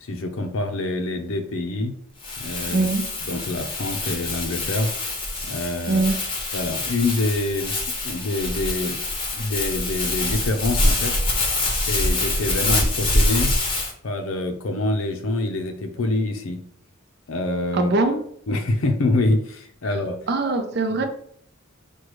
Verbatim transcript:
Si je compare les, les deux pays, euh, mmh. donc la France et l'Angleterre, euh, mmh. voilà, une des, des, des, des, des, des différences en fait, c'est des événements procédés par euh, comment les gens ils étaient polis ici. Euh, ah bon? Oui, alors. Ah, c'est vrai.